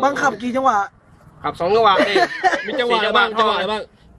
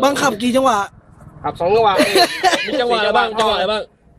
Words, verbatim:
บังขับกี่จังหวะขับสองจังหวะมีจังหวะอะไรบ้างจังหวะอะไรบ้าง